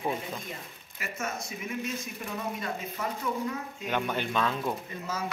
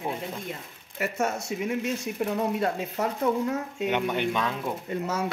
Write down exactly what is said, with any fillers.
Esta, si vienen bien, sí, pero no, mira, le falta una... El, el mango. El mango.